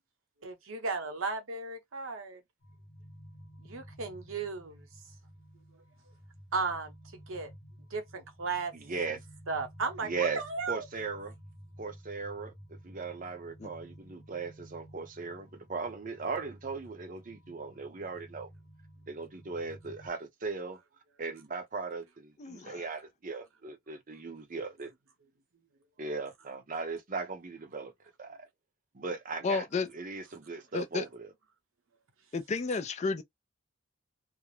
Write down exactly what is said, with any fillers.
if you got a library card, you can use um to get different classes yes. and stuff. I'm like, yes, Coursera. Coursera. If you got a library card, you can do classes on Coursera. But the problem is, I already told you what they're gonna teach you on there. We already know. They're gonna teach you as to how to sell and buy products and use A I to yeah, to, to, to use yeah, the, yeah. No, not it's not gonna be the development side. But I well, got the, it is some good stuff the, the, over there. The thing that screwed